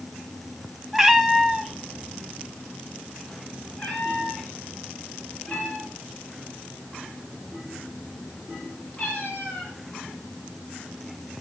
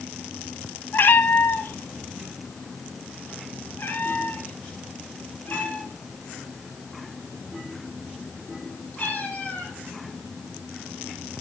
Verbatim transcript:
(no speech)